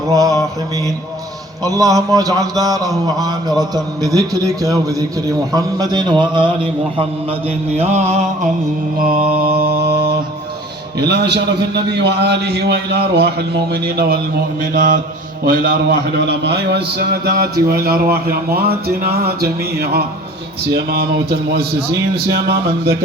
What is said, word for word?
الراحمين اللهم اجعل داره عامرة بذكرك وبذكر محمد وآل محمد يا الله إلى شرف النبي وآله وإلى أرواح المؤمنين والمؤمنات وإلى أرواح العلماء والسادات وإلى أرواح أمواتنا جميعا سيما موت المؤسسين سيما من ذكر